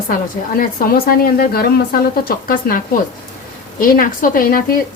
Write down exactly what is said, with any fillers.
મસાલો છે અને સમોસાની અંદર ગરમ મસાલો તો ચોક્કસ નાખવો જ. એ નાખશો તો એનાથી